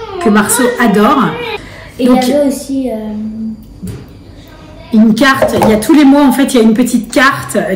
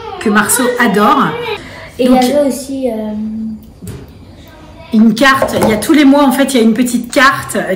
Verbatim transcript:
que Marceau adore. Et donc, il y avait aussi euh... une carte. Il y a tous les mois en fait, il y a une petite carte